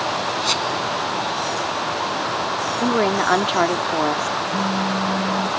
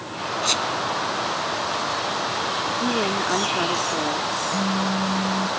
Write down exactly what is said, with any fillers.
When you're in the uncharted forest